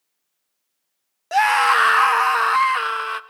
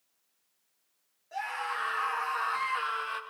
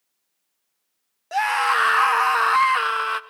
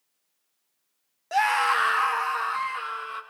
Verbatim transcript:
(no speech)